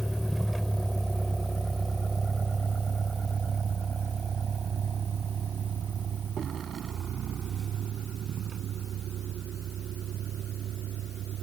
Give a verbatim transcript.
(no speech)